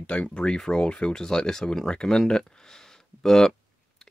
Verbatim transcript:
Don't breathe for old filters like this, I wouldn't recommend it. But